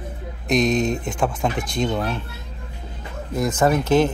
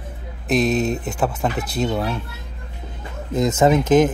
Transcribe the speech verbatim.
Y está bastante chido, ¿eh? Eh, ¿Saben qué?